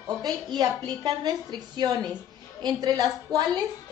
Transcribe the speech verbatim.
¿ok? Y aplican restricciones, entre las cuales